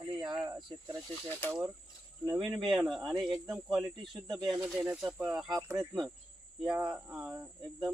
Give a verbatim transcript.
या शेतकऱ्याच्या शेतावर नवीन बियाणं आणि एकदम क्वालिटी शुद्ध बियाणं देण्याचा हा प्रयत्न या एकदम